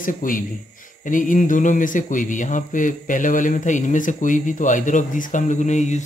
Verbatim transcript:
से कोई भी, यानी इन दोनों में से कोई भी, यहाँ पे पहले वाले में था इनमें से कोई भी, तो आइदर ऑफ दिस का हम लोगों ने यूज